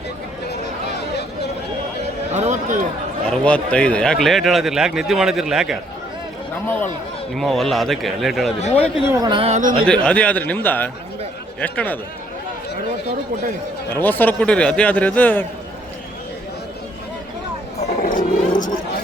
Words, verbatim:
ಅರವತ್ತೈದು. ಯಾಕೆ ಲೇಟ್ ಹೇಳೋದಿಲ್ಲ? ಯಾಕೆ ನಿದ್ದೆ ಮಾಡೋದಿರಲ್ಲ? ಯಾಕೆ ನಿಮ್ಮವಲ್ಲ ಅದಕ್ಕೆ ಲೇಟ್ ಹೇಳೋದಿಲ್ಲ. ಅದೇ ಅದೇ ಆದ್ರಿ ನಿಮ್ದ ಎಷ್ಟಣ್ಣ ಅದು? ಅರವತ್ತು ಸಾವಿರ ಕೊಟ್ಟಿರಿ. ಅದೇ ಆದ್ರಿ ಅದು